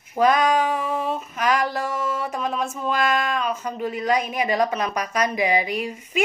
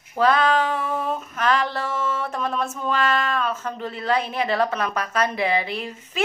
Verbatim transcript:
Wow, halo teman-teman semua. Alhamdulillah ini adalah penampakan dari